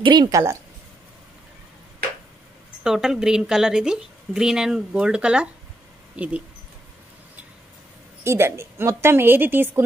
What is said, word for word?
Green colour, total green colour. ఇది green and gold colour. ఇది ఇదండి మొత్తం ఏది తీసుకున్న